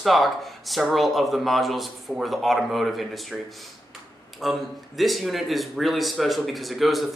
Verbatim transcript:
stock several of the modules for the automotive industry. Um, this unit is really special because it goes to